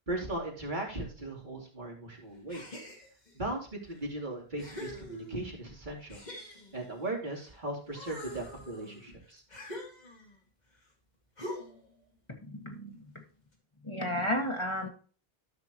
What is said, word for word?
Personal interaction still holds more emotional weight. Balance between digital and face-to-face communication is essential, and awareness helps preserve the depth of relationships. Yeah, um,